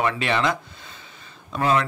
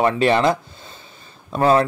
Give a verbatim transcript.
വണ്ടിയാണ്. നമ്മൾ